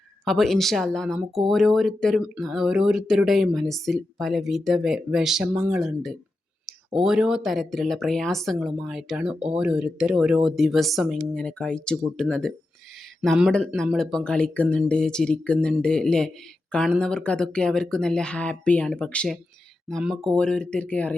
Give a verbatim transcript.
അപ്പോൾ ഇൻഷാ അല്ലാഹ് നമുക്ക് ഓരോരുത്തരും ഓരോരുത്തരുടെയും മനസ്സിൽ പലവിധ വിഷമങ്ങളുണ്ട്. ഓരോ തരത്തിലുള്ള പ്രയാസങ്ങളുമായിട്ടാണ് ഓരോരുത്തർ ഓരോ ദിവസം ഇങ്ങനെ കഴിച്ചു കൂട്ടുന്നത്. നമ്മുടെ നമ്മളിപ്പം കളിക്കുന്നുണ്ട്, ചിരിക്കുന്നുണ്ട് അല്ലേ? കാണുന്നവർക്ക് അതൊക്കെ അവർക്ക് നല്ല ഹാപ്പിയാണ്. പക്ഷേ നമുക്ക് ഓരോരുത്തർക്കേ അറിയാം